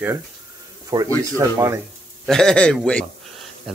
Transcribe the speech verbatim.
here for Easter money. Hey, wait.